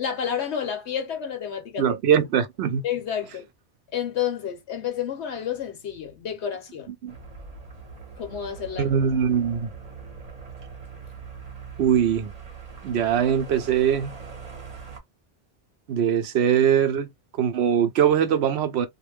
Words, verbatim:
La palabra no, la fiesta con la temática La techo. fiesta. Exacto. Entonces, empecemos con algo sencillo, decoración. ¿Cómo va a ser la decoración? Mm, Uy, ya empecé de ser como, ¿qué objetos vamos a poner